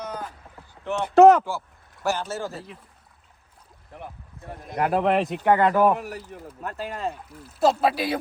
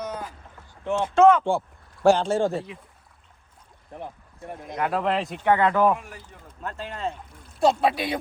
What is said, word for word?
ટોપ ટોપ ટોપ ભાઈ હાથ લઈ રહ્યો છે ચલો ગાડો ભાઈ સિક્કા ગાડો માર તૈણા તો પટી